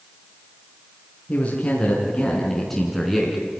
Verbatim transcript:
He was a candidate again in eighteen thirty-eight.